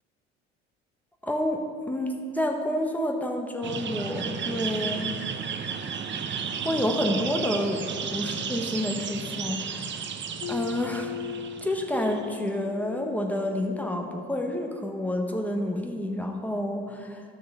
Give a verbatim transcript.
哦，嗯，在工作当中我会会有很多的不顺心的事情。呃，就是感觉我的领导不会认可我做的努力，然后